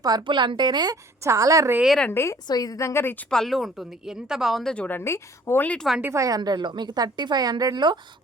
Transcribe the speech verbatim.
Purple అంటేనే చాలా rare అండి. సో ఈ విధంగా రిచ్ పళ్ళు ఉంటుంది. ఎంత బాగుందో చూడండి. ఓన్లీ ట్వంటీ ఫైవ్ హండ్రెడ్లో మీకు థర్టీ ఫైవ్ హండ్రెడ్లో